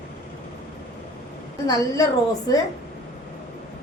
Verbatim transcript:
നല്ല റോസ്,